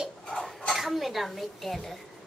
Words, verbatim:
カメラ見てる。